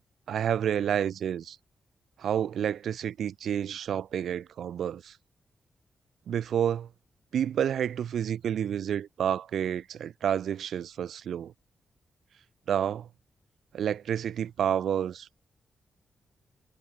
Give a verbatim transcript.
I have realized is how electricity changed shopping and commerce. Before, people had to physically visit markets and transactions were slow. Now, electricity powers